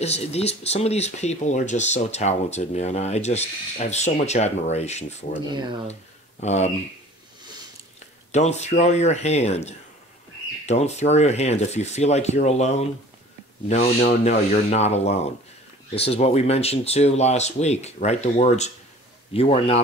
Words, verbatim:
is these some of these people are just so talented, man. I just I have so much admiration for them. Yeah. Um, don't throw your hand. Don't throw your hand. If you feel like you're alone, no, no, no, you're not alone. This is what we mentioned too last week, right? The words, you are not